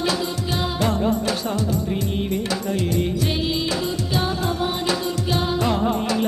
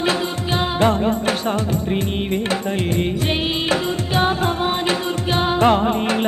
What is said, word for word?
గాయత్రి సావిత్రి నీవే తల్లి.